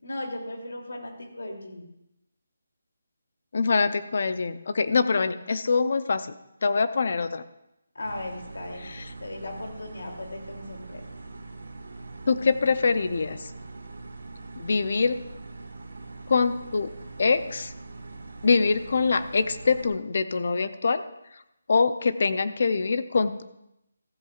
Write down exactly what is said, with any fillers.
No, yo prefiero un fanático del gym. Un fanático del gym. Ok, no, pero vení, estuvo muy fácil. Te voy a poner otra. A ver, está bien. Pues te doy la oportunidad pues, de que me sorprendas. ¿Tú qué preferirías? ¿Vivir con tu ex? ¿Vivir con la ex de tu, de tu novio actual? ¿O que tengan que vivir con